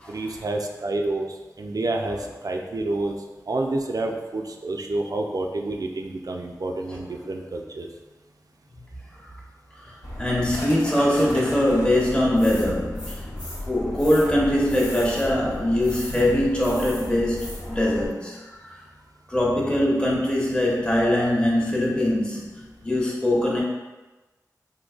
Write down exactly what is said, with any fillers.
Greece has sky rolls, India has spicy rolls. All these wrapped foods uh, show how portable eating become important in different cultures. And sweets also differ based on weather. Co- Cold countries like Russia use heavy chocolate based desserts. Tropical countries like Thailand and Philippines use coconut